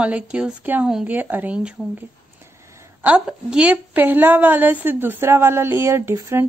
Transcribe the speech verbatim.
Molecules क्या होंगे, arrange होंगे। अब ये पहला वाला से दूसरा वाला लेयर डिफरेंट